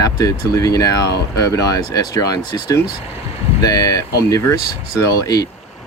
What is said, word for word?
adapted to living in our urbanised estuarine systems. They're omnivorous, so they'll eat